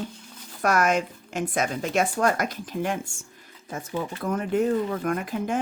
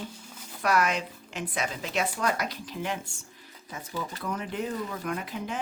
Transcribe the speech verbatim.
five, and seven. But guess what? I can condense. That's what we're going to do. We're going to condense.